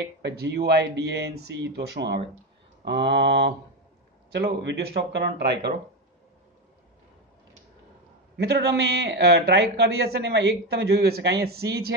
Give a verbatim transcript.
GUI DNC તો શું આવે? ચલો વિડીયો સ્ટોપ કરવાનો ટ્રાય કરો મિત્રો. તમે ટ્રાય કરી હશે ને એમાં એક તમે જોયું હશે કે અહીંયા સી છે